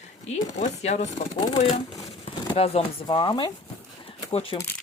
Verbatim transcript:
І ось я розпаковую разом з вами. Хочу